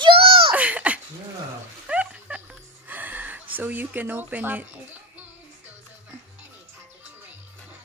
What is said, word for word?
Yeah. So you can open it.